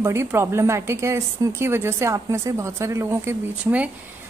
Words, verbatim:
बड़ी प्रॉब्लमेटिक है। इसकी वजह से आप में से बहुत सारे लोगों के बीच में